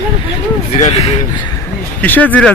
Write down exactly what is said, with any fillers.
জিরা লিখে কিসের জিরা